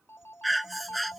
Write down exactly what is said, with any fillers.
(no speech)